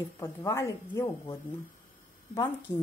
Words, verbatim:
в подвале, где угодно. Банки